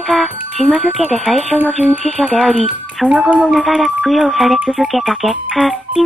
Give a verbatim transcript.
が、島津家で最初の殉死者であり、その後も長らく供養され続けた結果、